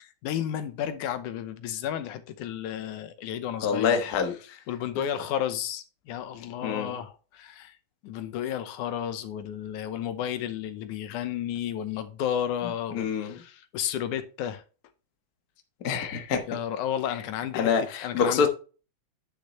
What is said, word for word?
دايما برجع ب- ب- بالزمن لحته ال- العيد وانا الله صغير. يحل. والبندقيه الخرز، يا امم. الله. البندقيه الخرز وال- والموبايل اللي اللي بيغني والنضاره وال- امم. والسلوبيتا. يا ر- اه والله انا كان عندي قد انا ك- انا كان عندي بخصوص